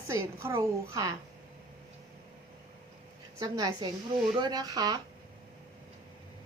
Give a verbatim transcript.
เสียงครูค่ะจำหน่ายเสียงครูด้วยนะคะ